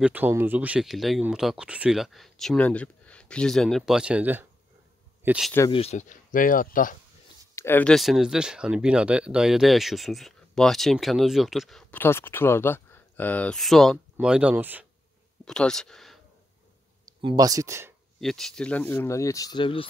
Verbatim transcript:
bir tohumunuzu bu şekilde yumurta kutusuyla çimlendirip filizlendirip bahçenize yetiştirebilirsiniz. Veya da evdesinizdir, hani binada, dairede yaşıyorsunuz, bahçe imkanınız yoktur. Bu tarz kutularda e, soğan, maydanoz, bu tarz basit yetiştirilen ürünleri yetiştirebilirsiniz.